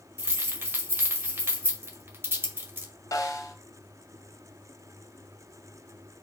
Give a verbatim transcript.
(no speech)